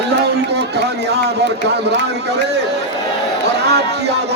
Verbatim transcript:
अल्लाह उनको कामयाब और कामरान करे और आपकी